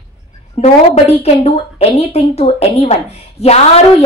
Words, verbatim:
Nobody can do anything to anyone. ಯಾರು